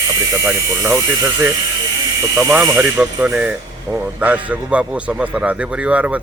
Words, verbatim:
આપણી સભાની પૂર્ણાહુતિ થશે. તો તમામ હરિભક્તોને હું દાસ જગુબાપુ સમસ્ત રાધે પરિવાર